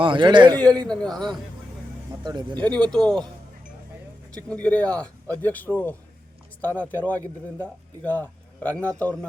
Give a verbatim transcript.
ಹಾಂ ಹೇಳಿ ಹೇಳಿ ಹೇಳಿ ನನ್ನ ಹಾಂ ಮಾತಾಡಿದ್ದೀನಿ. ಏನಿವತ್ತು ಚಿಕ್ಕಮಂದಿಗೆರೆಯ ಅಧ್ಯಕ್ಷರು ಸ್ಥಾನ ತೆರವಾಗಿದ್ದರಿಂದ ಈಗ ರಂಗನಾಥ್ ಅವ್ರನ್ನ